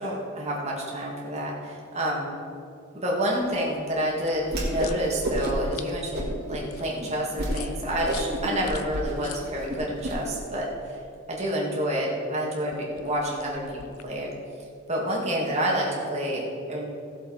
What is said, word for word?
don't have much time for that. Um, but one thing that I did notice though is you mentioned like playing chess and things. I just, I never really was very good at chess, but I do enjoy it. I enjoy be- watching other people play it. But one game that I like to play, or